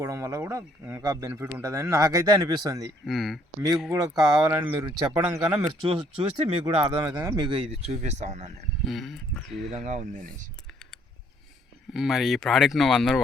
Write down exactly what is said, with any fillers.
వల్ల కూడా ఇంకా బెనిఫిట్ ఉంటుందని నాకైతే అనిపిస్తుంది. మీకు కూడా కావాలని మీరు చెప్పడం కన్నా మీరు చూ చూస్తే మీకు కూడా అర్థమవుతుంది. మీకు ఇది చూపిస్తా ఉన్నాను నేను ఈ విధంగా ఉంది అనేసి. మరి ఈ ప్రోడక్ట్ నువ్వు అందరూ